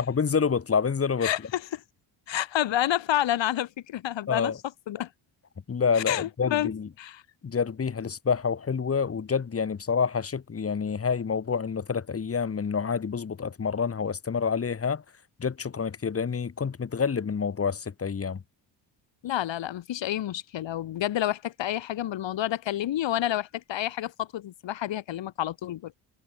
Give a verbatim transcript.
بنزل وبطلع، بنزل وبطلع. هبقى انا فعلا، على فكرة هبقى انا اه الشخص ده. لا لا بس بجد، جربيها السباحة وحلوة وجد يعني بصراحة. شك يعني هاي موضوع انه ثلاث ايام انه عادي بزبط اتمرنها واستمر عليها. جد شكرا كثير لاني كنت متغلب من موضوع الست ايام. لا لا لا، مفيش اي مشكلة، وبجد لو احتجت اي حاجة بالموضوع ده كلمني، وانا لو احتجت اي حاجة في خطوة السباحة دي هكلمك على طول برضه.